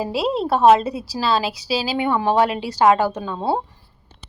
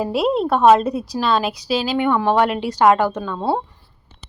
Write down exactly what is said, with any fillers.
అండి ఇంకా హాలిడేస్ ఇచ్చిన నెక్స్ట్ డేనే మేము అమ్మ వాళ్ళ ఇంటికి స్టార్ట్ అవుతున్నాము.